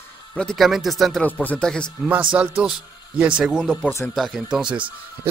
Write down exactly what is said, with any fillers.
prácticamente está entre los porcentajes más altos y el segundo porcentaje. Entonces